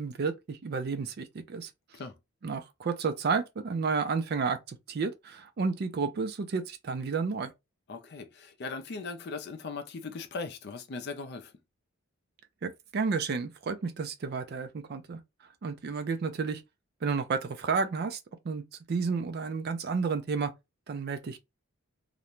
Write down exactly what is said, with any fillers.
wirklich überlebenswichtig ist. Klar. Nach kurzer Zeit wird ein neuer Anfänger akzeptiert und die Gruppe sortiert sich dann wieder neu. Okay. Ja, dann vielen Dank für das informative Gespräch. Du hast mir sehr geholfen. Ja, gern geschehen. Freut mich, dass ich dir weiterhelfen konnte. Und wie immer gilt natürlich, wenn du noch weitere Fragen hast, ob nun zu diesem oder einem ganz anderen Thema, dann melde dich